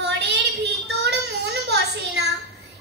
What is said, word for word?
ঘরের ভিতর মন বসে না,